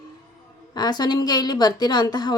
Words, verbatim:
so ನಿಮಗೆ ಇಲ್ಲಿ ಬರ್ತಿರೋ ಅಂತಹ